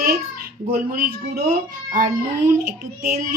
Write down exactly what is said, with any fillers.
গোলমরিচ গুঁড়ো আর নুন, একটু তেল